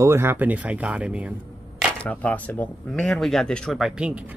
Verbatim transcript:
What would happen if I got him, man? Not possible. Man, we got destroyed by pink.